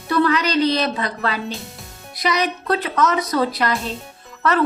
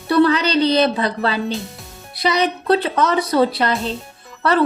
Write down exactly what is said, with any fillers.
तुम्हारे लिए भगवान ने शायद कुछ और सोचा है और